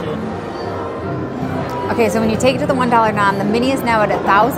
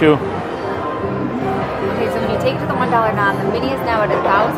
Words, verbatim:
Okay, so when you take it to the one dollar non, the mini is now at a thousand.